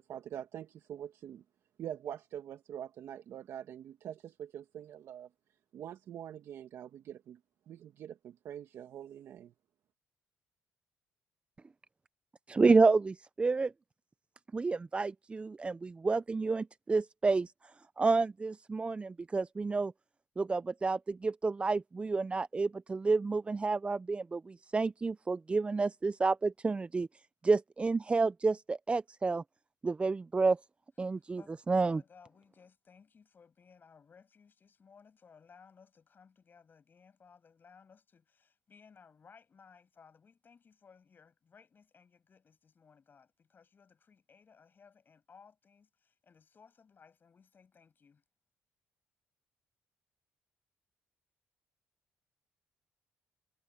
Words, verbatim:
Father God, thank you for what you, you have watched over us throughout the night, Lord God, and you touch us with your finger of love. Once more and again, God, we get up and, we can get up and praise your holy name. Sweet Holy Spirit, we invite you and we welcome you into this space on this morning because we know, Lord God, without the gift of life, we are not able to live, move, and have our being. But we thank you for giving us this opportunity. Just inhale, just to exhale the very breath in Jesus' name. Father God, we just thank you for being our refuge this morning, for allowing us to come together again, Father, allowing us to be in our right mind, Father. We thank you for your greatness and your goodness this morning, God, because you are the creator of heaven and all things and the source of life, and we say thank you.